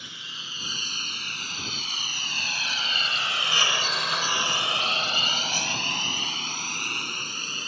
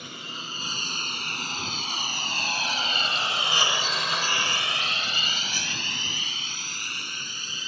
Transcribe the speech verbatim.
(no speech)